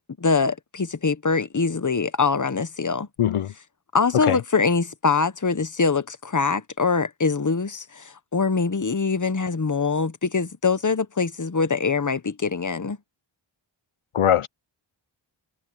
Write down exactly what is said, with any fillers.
the piece of paper easily all around the seal. Mhm. Also, look Okay. for any spots where the seal looks cracked or is loose, or maybe even has mold, because those are the places where the air might be getting in. Gross.